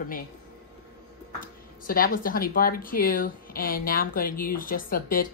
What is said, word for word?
for me. So that was the honey barbecue, and now I'm going to use just a bit